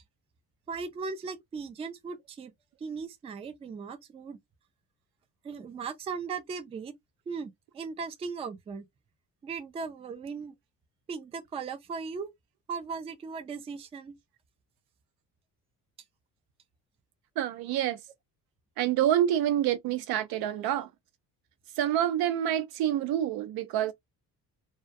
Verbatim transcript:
Quiet ones like pigeons would chip teeny snide remarks would remarks under their breath. Hmm, interesting outward. Did the wind pick the color for you, or was it your decision? Huh, yes. And don't even get me started on dogs. Some of them might seem rude because